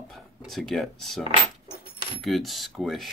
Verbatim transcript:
to get some good squish.